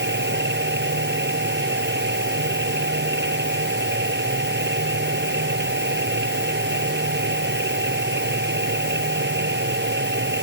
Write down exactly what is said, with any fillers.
(no speech)